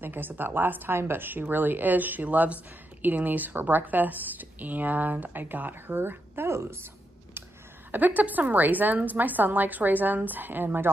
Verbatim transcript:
I think I said that last time, but she really is. She loves eating these for breakfast, and I got her those. I picked up some raisins. My son likes raisins, and my daughter